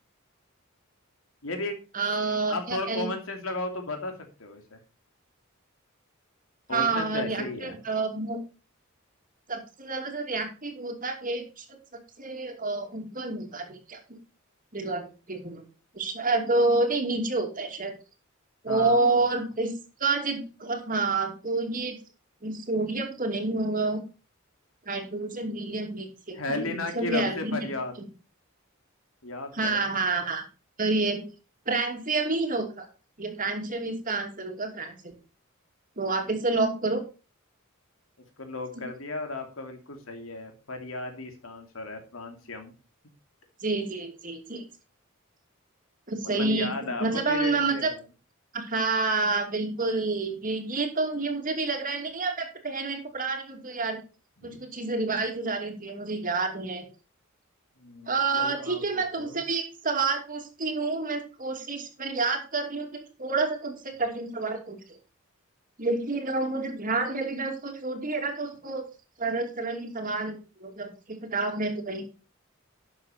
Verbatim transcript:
ये भी अ, आप क्या थोड़ा कह रही? कॉमन सेंस लगाओ तो बता सकते हो इसे। कॉन्सेप्ट हाँ, ऐसे ही है। रिएक्टेड वो सबसे ज्यादा जो रिएक्टिव होता है शायद सबसे अ, ऊपर होता है क्या रिगार्डिंग होना, तो शायद अ, नहीं नीचे होता है शायद। हाँ। और इसका जित हाँ तो ये सोडियम तो नहीं होगा, हाइड्रोजन हीलियम लिथियम हेलिना की सभी रब से फरियाद, एल्यूमिनियम। याद हाँ करो। हाँ हाँ, तो ये फ्रांसियम ही होगा, ये फ्रांसियम इसका आंसर होगा, फ्रांसियम। तो आप इसे लॉक करो। इसको लॉक कर दिया और आपका बिल्कुल सही है, फरियादी इसका आंसर है, फ्रांसियम। जी जी जी जी, तो मतलब सही। याद है आपको मतलब हम पीरियडिक मतलब टेबल। हाँ बिल्कुल, ये ये तो ये मुझे भी लग रहा है, नहीं अब मैं अपने बहन बहन को पढ़ा रही हूँ तो यार कुछ कुछ चीजें रिवाइज हो जा रही थी, मुझे याद है। हम्म, चलो अह, ठीक आप है, मैं पूछो। तुमसे भी एक सवाल पूछती हूँ, मैं कोशिश मैं याद कर रही हूँ कि थोड़ा सा तुमसे कठिन सवाल पूछूं, लेकिन अ, मुझे ध्यान है अभी मैं उसको छोटी है ना तो उसको सरल सरल ही सवाल मतलब की किताब में तो नहीं।